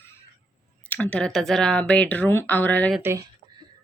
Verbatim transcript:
तर आता जरा बेडरूम आवरायला घेते.